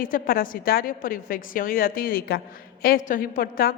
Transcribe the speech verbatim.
parasitarios por infección hidatídica. Esto es importante